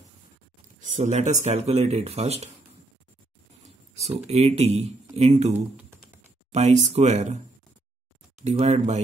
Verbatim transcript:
So let us calculate it first. So eighty into pi square divided by